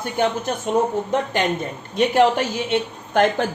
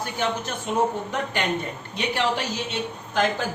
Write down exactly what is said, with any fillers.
से क्या पूछा, स्लोप ऑफ द टेंजेंट। ये क्या होता है, ये एक टाइप का